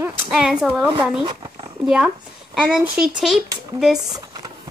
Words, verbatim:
And it's a little bunny. Yeah. And then she taped this